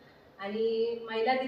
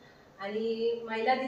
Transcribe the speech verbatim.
आणि महिला